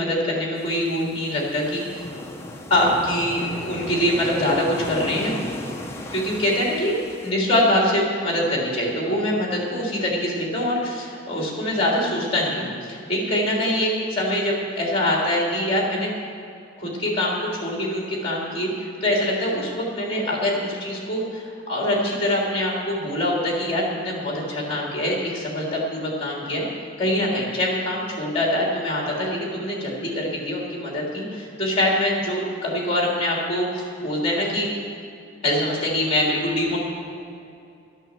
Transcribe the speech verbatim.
मदद करने में कोई वो नहीं लगता कि आपकी उनके लिए मतलब ज़्यादा कुछ कर रहे हैं, क्योंकि कहते हैं कि निस्वार्थ भाव से मदद करनी चाहिए, तो वो मैं मदद को उसी तरीके से लेता हूँ और उसको मैं ज़्यादा सोचता नहीं हूँ। लेकिन कहीं न कहीं एक समय जब ऐसा आता है कि यार मैंने खुद के काम को छोड़ के भी उनके काम किए, तो ऐसा लगता है उस वक़्त मैंने अगर उस चीज़ को और अच्छी तरह अपने आप को बोला होता कि यार तुमने बहुत अच्छा काम किया है, एक सफलतापूर्वक काम किया है। कहीं न कहीं चाहे वो काम छोटा था, तुम्हें आता था लेकिन तुमने जल्दी करके दिया, उनकी मदद की। तो शायद मैं जो कभी-कभार अपने आप को बोलते हैं ना कि ऐसा समझते हैं कि मैं बिल्कुल डिमो